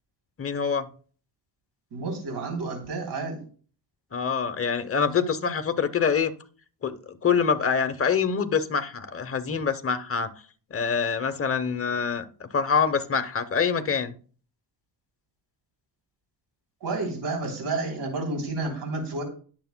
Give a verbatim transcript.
مين هو؟ مسلم عنده قتال عادي. اه يعني انا فضلت اسمعها فتره كده ايه، كل كل ما ابقى يعني في اي مود بسمعها، حزين بسمعها، آه مثلا آه فرحان بسمعها في اي مكان. كويس بقى، بس بقى احنا برضو نسينا محمد فؤاد.